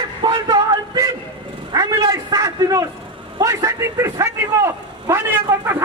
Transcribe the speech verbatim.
पल्ट अन्तिम हामीलाई साथ दिनुहोस् पैँसठी त्रिसठीको भनिएको